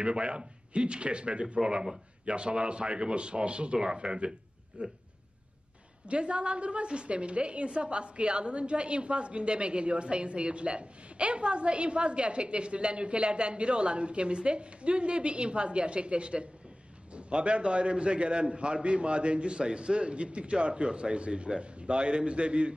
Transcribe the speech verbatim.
Mi bayan? Hiç kesmedik programı. Yasalara saygımız sonsuzdur hanımefendi. Cezalandırma sisteminde insaf askıya alınınca infaz gündeme geliyor sayın seyirciler. En fazla infaz gerçekleştirilen ülkelerden biri olan ülkemizde dün de bir infaz gerçekleşti. Haber dairemize gelen harbi madenci sayısı gittikçe artıyor sayın seyirciler. Dairemizde bir